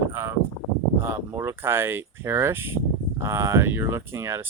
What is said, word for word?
of uh, Molokai Parish. Uh, you're looking at a